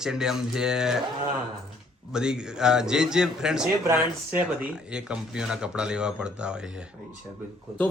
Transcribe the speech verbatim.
H and એમ છે, બધી જે જે ફ્રેન્ડ્સ જે બ્રાન્ડ્સ છે બધી એ કંપનીઓના કપડા લેવા પડતા હોય છે. બિલકુલ.